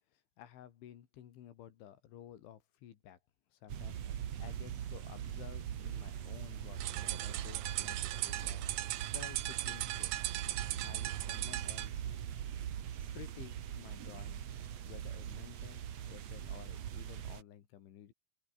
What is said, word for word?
I have been thinking about the role of feedback. Sometimes I get so absorbed in my own work that I don't notice feedback that I should be getting. Having someone else critique my drawing, whether a mentor, person, or even online community,